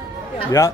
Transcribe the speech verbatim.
Ja.